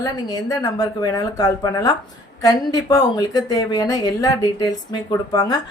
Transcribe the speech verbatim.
நீங்க எந்த நம்பருக்கு வேணாலும் கால் பண்ணலாம். கண்டிப்பா உங்களுக்கு தேவையான எல்லா டீடைல்ஸ்மே கொடுப்பாங்க.